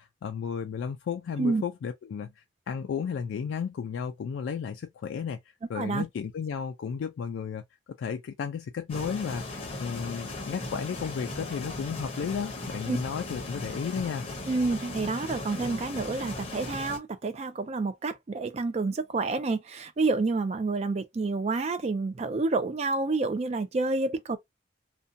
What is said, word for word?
ờ, mười mười lăm phút, hai mươi Ừm. phút để mình, à, ăn uống hay là nghỉ ngắn cùng nhau cũng lấy lại sức khỏe nè, Đúng rồi rồi đó. nói chuyện với nhau cũng giúp mọi người, à, có thể c tăng cái sự kết nối và, ừm, ngắt quãng cái công việc á thì nó cũng hợp lý đó, Ừm. bạn nói thì mình mới để ý đó nha. Ừm, thì đó, rồi còn thêm cái nữa là tập thể thao, tập thể thao cũng là một cách để tăng cường sức khỏe nè. Ví dụ như mà mọi người làm việc nhiều quá thì thử rủ nhau, ví dụ như là chơi pickle